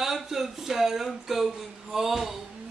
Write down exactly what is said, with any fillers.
I'm so sad I'm going home.